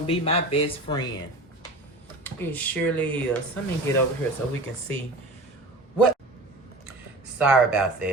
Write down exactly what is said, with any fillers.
Be my best friend. It surely is. Let me get over here so we can see what. Sorry about that.